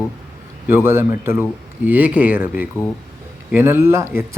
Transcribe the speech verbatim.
ಯೋಗದ ಮೆಟ್ಟಲು ಏಕೆ ಏರಬೇಕು, ಏನೆಲ್ಲ ಎಚ್ಚರ